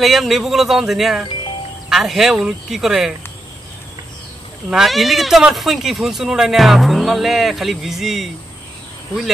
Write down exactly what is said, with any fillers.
M নেবুগুলো তখন জানিয়া আর হে কি করে না ইলিকে তো আমার ফোন কি ফোন শুনুড়াই না ফোন মারলে খালি বিজি